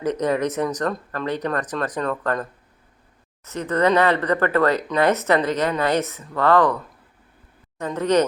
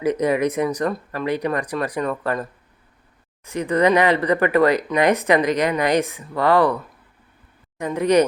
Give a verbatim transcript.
ഡിസൈൻസും complete മറിച്ച് മറിച്ച് നോക്കുകയാണ്. സിധു തന്നെ അത്ഭുതപ്പെട്ടു പോയി. നൈസ് ചന്ദ്രിക, നൈസ്, വാവ് ചന്ദ്രികയെ